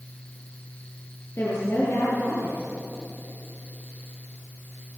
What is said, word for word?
There was no doubt about it.